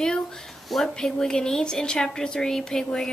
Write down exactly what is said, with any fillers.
What Pigwidgeon eats in Chapter three, Pigwidgeon